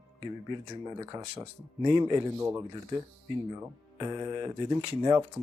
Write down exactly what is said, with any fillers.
gibi bir cümleyle karşılaştım. Neyim elinde olabilirdi bilmiyorum. Ee, dedim ki ne yaptım